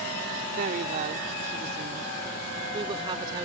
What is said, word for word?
Very well, Citizen. We will have it